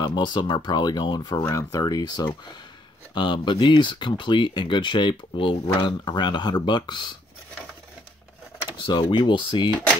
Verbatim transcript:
Uh, most of them are probably going for around thirty. So, um, but these complete in good shape will run around a hundred bucks. So we will see